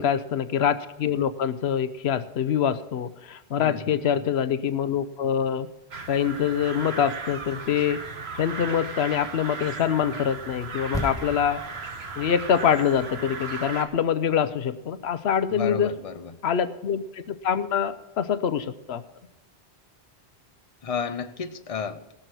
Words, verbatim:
काय असतं ना, की राजकीय लोकांचं एक हे असतं, व्ह्यू असतो. मग राजकीय चर्चा झाली, की मग लोकं काहींचं जे मत असतं, तर ते त्यांचं मत आणि आपल्या मताचा सन्मान करत नाही किंवा मग आपल्याला म्हणजे एकटं पाडलं जातं कधी-कधी कारण आपलं मत वेगळं असू शकतं. तर अशा अडचणी जर बरोबर, बरोबर. आल्या, तर मग त्याचा सामना कसा करू शकतो आपण? हां, नक्कीच. अ,